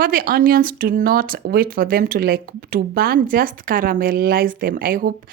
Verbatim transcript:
For the onions, do not wait for them to like to burn, just caramelize them. I hope